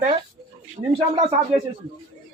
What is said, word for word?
నిమిషంలో సాఫ్ చేసేసి